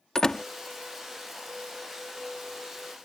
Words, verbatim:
(no speech)